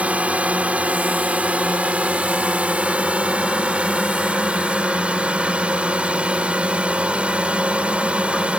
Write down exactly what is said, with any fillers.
(no speech)